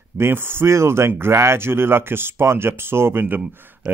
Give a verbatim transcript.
being filled and gradually like a sponge absorbing the